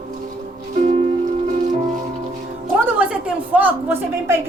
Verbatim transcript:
Quando você tem um foco, você vem para a igreja.